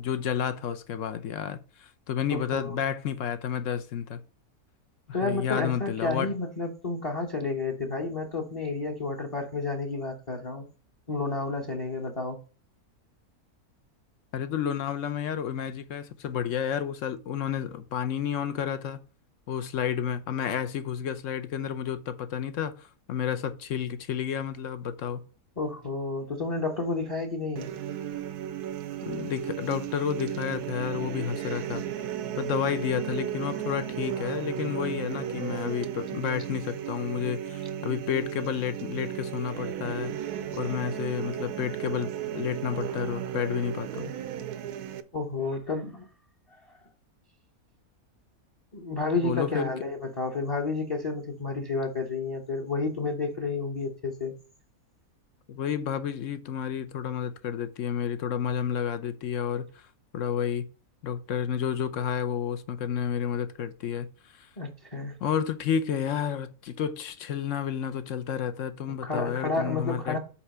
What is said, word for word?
जो जला था उसके बाद यार, तो मैं नहीं बता, ओहो। बैठ नहीं पाया था मैं दस दिन तक। तो यार भाई मतलब याद मत ऐसा दिला क्या ही, व्हाट। मतलब तुम कहाँ चले गए थे भाई? मैं तो अपने एरिया के वाटर पार्क में जाने की बात कर रहा हूँ, तुम लोनावला चले गए, बताओ। अरे तो लोनावला में यार इमेजिका है सबसे बढ़िया है यार, वो साल उन्होंने पानी नहीं ऑन करा था वो स्लाइड में। अब मैं ऐसे ही घुस गया स्लाइड के अंदर, मुझे उतना पता नहीं था, और मेरा सब छिल छिल गया, मतलब अब बताओ। ओहो, तो तुमने डॉक्टर को दिखाया कि नहीं? दिख डॉक्टर को दिखाया था यार, वो भी हंस रहा था, पर दवाई दिया था, लेकिन वो अब थोड़ा ठीक है। लेकिन वही है ना कि मैं अभी ब- बैठ नहीं सकता हूँ, मुझे अभी पेट के बल लेट लेट के सोना पड़ता है, और मैं ऐसे मतलब पेट के बल लेटना पड़ता है, रोज बैठ भी नहीं पाता हूँ। ओहो, तब भाभी जी का बोलो क्या फिर हाल क्या। है, ये बताओ। फिर भाभी जी कैसे, मतलब तुम्हारी सेवा कर रही हैं? फिर वही तुम्हें देख रही होंगी अच्छे से। वही भाभी जी तुम्हारी थोड़ा मदद कर देती है, मेरी थोड़ा मलहम लगा देती है, और थोड़ा वही डॉक्टर ने जो जो कहा है वो वो उसमें करने में मेरी मदद करती है। अच्छा। और तो ठीक है यार, ये तो छ- छिलना विलना तो चलता रहता है। तो तुम खड़ा बताओ यार, खड़ा तुम मतलब खड़ा तुम्हारे।